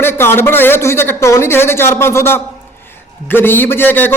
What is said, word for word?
Card ਬਣਾਏ ਤੁਸੀਂ ਤਾਂ ਟੋਲ ਨਹੀਂ ਦੇ ਚਾਰ ਪੰਜ ਸੌ ਦਾ। ਗਰੀਬ ਜੇ ਕਹਿ